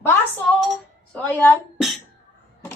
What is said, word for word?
baso. So, ayan.